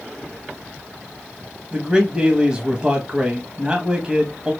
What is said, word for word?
The great dailies were thought great, not wicked.